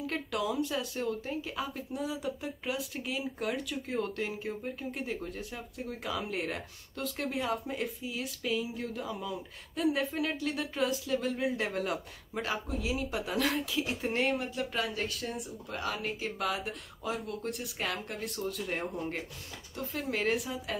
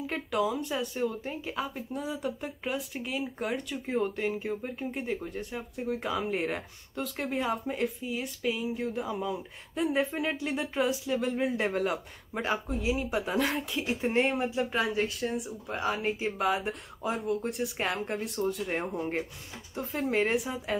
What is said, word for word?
इनके टर्म्स ऐसे होते हैं कि आप इतना ज़्यादा तब तक ट्रस्ट गेन कर चुके होते हैं इनके ऊपर, क्योंकि देखो जैसे आपसे कोई काम ले रहा है तो उसके बिहाफ में if he is paying you the amount then definitely the trust level will develop. But आपको ये नहीं पता ना कि इतने मतलब ट्रांजेक्शन्स ऊपर आने के बाद और वो कुछ स्कैम का भी सोच रहे होंगे। तो फिर मेरे साथ